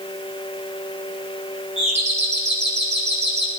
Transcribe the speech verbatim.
(no speech)